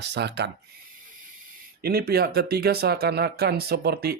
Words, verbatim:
rasakan. Ini pihak ketiga seakan-akan seperti